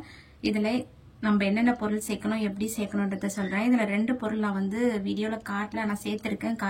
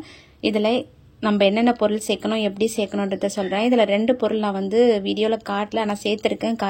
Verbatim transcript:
இதில் நம்ம என்னென்ன பொருள் சேர்க்கணும் எப்படி சேர்க்கணுன்றத சொல்கிறேன். இதில் ரெண்டு பொருள் நான் வந்து வீடியோவில் காட்டல, ஆனால் சேர்த்துருக்கேன்.